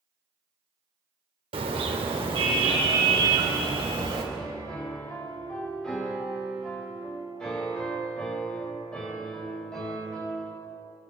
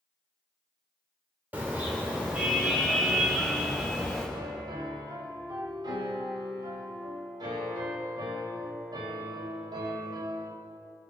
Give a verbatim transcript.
(no speech)